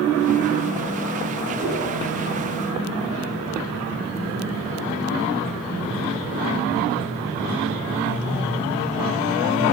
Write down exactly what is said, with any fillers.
(no speech)